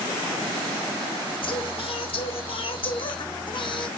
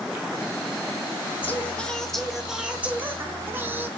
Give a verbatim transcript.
Jingle bell, jingle bell, jingle all the way.